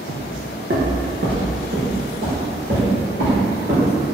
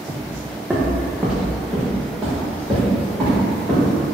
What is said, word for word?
(no speech)